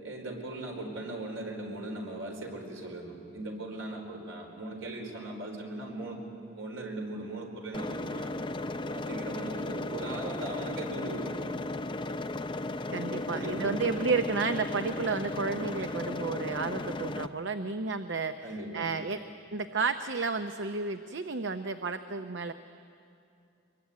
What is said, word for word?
இந்த பொருள் நான் கொடுப்பேன்னா ஒன்று ரெண்டு மூணு நம்ம வரிசைப்படுத்தி சொல்லணும். இந்த பொருள் நான் கொடுப்பேன், மூணு கேள்வி சொன்னால் பதில் சொன்னேன்னா மூணு ஒன்று ரெண்டு மூணு மூணு பொருள் என்ன அப்படிங்கிற வந்து அவனுக்கு கண்டிப்பாக இது வந்து எப்படி இருக்குன்னா, இந்த படிப்பில் வந்து குழந்தைங்களுக்கு வந்து ஒரு ஆர்வத்தை தூண்டுற போல் நீங்கள் அந்த இந்த காட்சியெல்லாம் வந்து சொல்லி வச்சு நீங்கள் வந்து படத்துக்கு மேலே